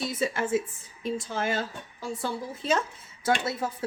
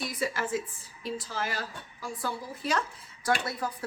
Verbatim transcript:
use it as its entire ensemble here. Don't leave off the